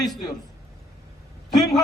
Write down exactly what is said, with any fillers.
istiyoruz. Tüm